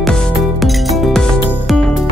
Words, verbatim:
(no speech)